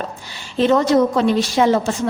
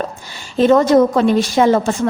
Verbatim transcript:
ఈరోజు కొన్ని విషయాల్లో ఉపశమనం